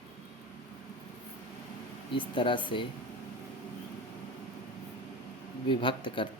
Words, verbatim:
इस तरह से विभक्त करते